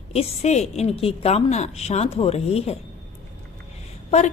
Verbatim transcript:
इससे इनकी कामना शांत हो रही है। पर